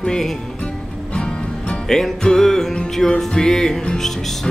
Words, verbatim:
me and put your fears to sleep.